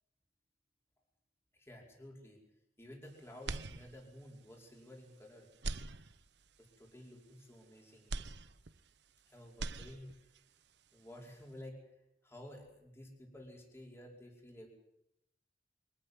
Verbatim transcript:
Yeah, absolutely. Even the clouds near the moon was silver in color. It was totally looking so amazing. I was wondering what, like, how these people they stay here, they feel